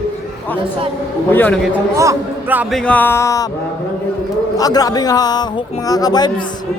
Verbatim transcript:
Oh yan, nangito. Ah, grabe nga. Ah, grabe nga hook mga ka-vibes.